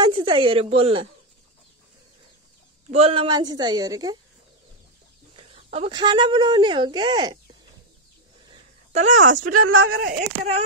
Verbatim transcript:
मान्छे चाहियो अरे बोल्न बोल्न मान्छे चाहियो अरे के अब खाना बनाउने हो के तँलाई हस्पिटल लगेर एक राउन्ड